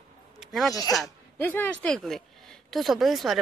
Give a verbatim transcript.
nema zasad. Nismo još stigli. Tu su bili smo